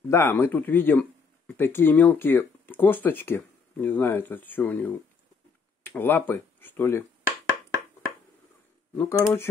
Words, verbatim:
Да, мы тут видим такие мелкие косточки. Не знаю, это что у него, лапы, что ли. Ну, короче.